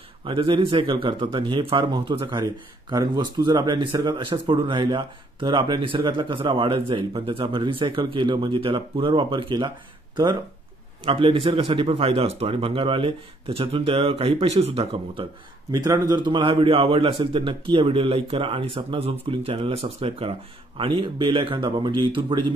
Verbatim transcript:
आणि त्याचं रिसायकल करतात. आणि हे फार महत्वाचं कार्य, कारण वस्तू जर आपल्या निसर्गात अशाच पडून राहिल्या तर आपल्या निसर्गातला कचरा वाढत जाईल. पण त्याचा आपण रिसायकल केलं म्हणजे त्याला पुनर्वापर केला तर आपल्या निसर्गासाठी पण फायदा असतो आणि भंगारवाले त्याच्यातून काही पैसे सुद्धा कमवतात. मित्रांनो, जर तुम्हाला हा व्हिडिओ आवडला असेल तर नक्की या व्हिडिओला लाईक करा आणि सपनाज होम स्कूलिंग चॅनलला सबस्क्राईब करा आणि बेल आयकॉन दाबा, म्हणजे इथून पुढे